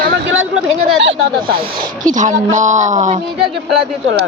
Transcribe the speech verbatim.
আমার গ্লাসগুলো ভেঙে দেয় দাদা তাই কি ঠান্ডা নিয়ে যা ফেলা দিয়ে চলে